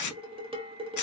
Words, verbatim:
(no speech)